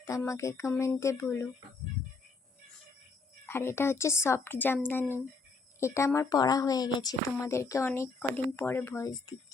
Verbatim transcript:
তা আমাকে কমেন্টে বলো। আর এটা হচ্ছে সফট জামদানি, এটা আমার পরা হয়ে গেছে, তোমাদেরকে অনেক কদিন পরে ভয়েস দিচ্ছি।